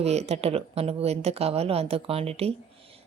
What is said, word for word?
తట్టలు మనకు ఎంత కావాలో అంత క్వాంటిటీ